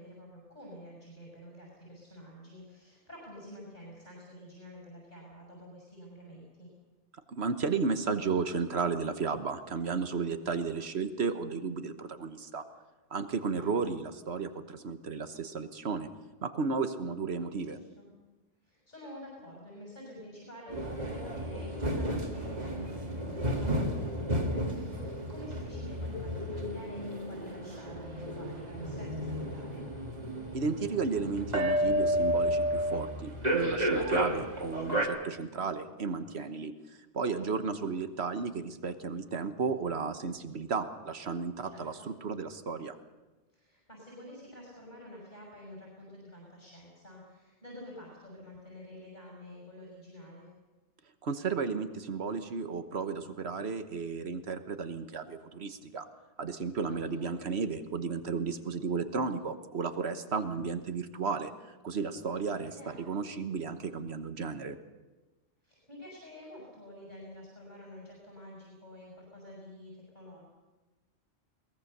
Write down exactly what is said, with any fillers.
proprio come reagirebbero gli altri personaggi. Però come si mantiene il senso originale della fiaba dopo questi cambiamenti? Mantieni il messaggio centrale della fiaba, cambiando solo i dettagli delle scelte o dei dubbi del protagonista. Anche con errori la storia può trasmettere la stessa lezione, ma con nuove sfumature emotive. Giusto. Sono d'accordo, il messaggio principale dovrebbe rimanere quello come si decide poi quali cambiare e quali lasciare fare senza spoilerare? Identifica gli elementi emotivi o simbolici più forti, come una scena chiave o un concetto centrale, e mantienili. Poi aggiorna solo i dettagli che rispecchiano il tempo o la sensibilità, lasciando intatta la struttura della storia. Ma se volessi trasformare una fiaba in un racconto di fantascienza, da dove parto per mantenere il legame con l'originale? Conserva elementi simbolici o prove da superare e reinterpretali in chiave futuristica. Ad esempio, la mela di Biancaneve può diventare un dispositivo elettronico o la foresta un ambiente virtuale, così la storia resta riconoscibile anche cambiando genere. Mi piace molto l'idea di trasformare un oggetto magico in qualcosa di tecnologico.